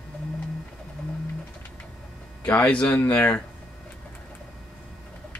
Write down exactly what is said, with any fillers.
Guys in there.